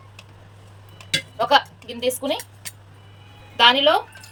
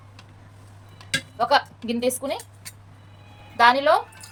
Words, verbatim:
ఒక గిన్నె తీసుకుని దానిలో